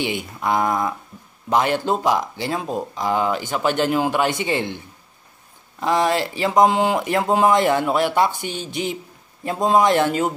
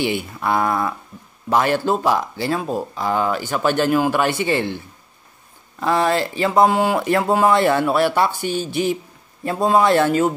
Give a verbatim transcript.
uh, bahay at lupa, ganyan po. Uh, isa pa dyan yung tricycle. Uh, yan, pa mo, yan po mga yan, o kaya taxi, jeep, yan po mga yan, U V